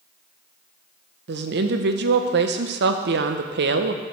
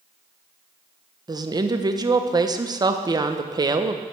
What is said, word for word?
Does an individual place himself beyond the pale of